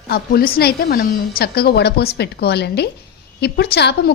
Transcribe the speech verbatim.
ఆ పులుసునైతే మనం చక్కగా వడపోసి పెట్టుకోవాలండి. ఇప్పుడు చేప